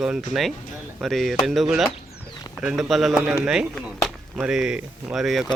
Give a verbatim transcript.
ఉంటున్నాయి. మరి రెండు కూడా రెండు పళ్ళలోనే ఉన్నాయి. మరి వారి యొక్క